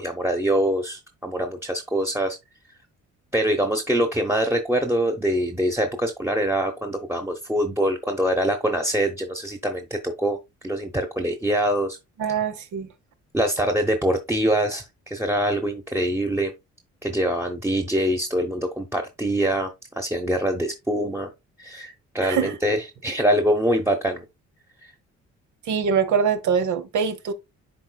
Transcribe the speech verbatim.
y amor a Dios, amor a muchas cosas. Pero digamos que lo que más recuerdo de, de esa época escolar era cuando jugábamos fútbol, cuando era la CONACET, yo no sé si también te tocó, los intercolegiados, Ah, sí. las tardes deportivas, que eso era algo increíble, que llevaban D Js, todo el mundo compartía, hacían guerras de espuma, realmente era algo muy bacano. Sí, yo me acuerdo de todo eso. Ve, ¿y tú